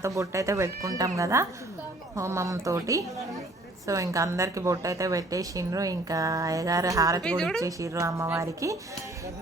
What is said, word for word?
బొట్టు అయితే పెట్టుకుంటాం కదా హోమంతో. సో ఇంకా అందరికి బొట్టు అయితే పెట్టేసిండ్రు. ఇంకా అయ్యగారు హారతి కూడా ఇచ్చేసిండ్రు అమ్మవారికి.